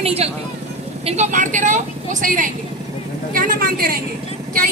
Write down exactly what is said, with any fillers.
नहीं चलती, इनको मारते रहो वो सही रहेंगे, क्या ना मानते रहेंगे।